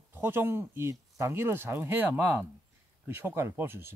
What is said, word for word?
토종 이 단기를 사용해야만 그 효과를 볼 수 있습니다.